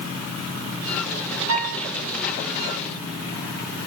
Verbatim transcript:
(no speech)